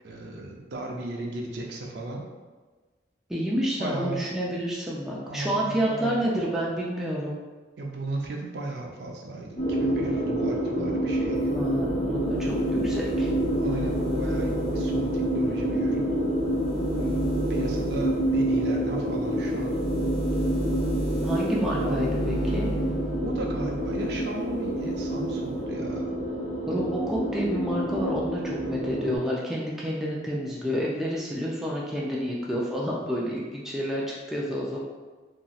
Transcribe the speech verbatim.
e, dar bir yere girecekse falan İyiymiş yani, bayağı düşünebilirsin bak. Şu an fiyatlar aynen. nedir ben bilmiyorum. Ya bunun fiyatı bayağı fazlaydı. iki bin beş yüz dolar civarı bir şeydi. Ha, çok yüksek. Aynen, bayağı son teknoloji bir ürün. E, piyasada en iyilerden falan şu an. Hangi markaydı peki? O da galiba ya Xiaomi miydi, Samsung'du ya. Robocop diye bir marka var. Onu da çok met ediyorlar. Kendi kendini temizliyor. Evleri siliyor sonra kendini yıkıyor falan. Böyle ilginç şeyler çıktı ya o zaman.